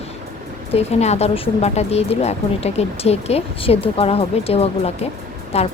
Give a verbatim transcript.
তো এখানে আদা রসুন বাটা দিয়ে দিল। এখন এটাকে ঢেকে সেদ্ধ করা হবে ডেওয়াগুলোকে।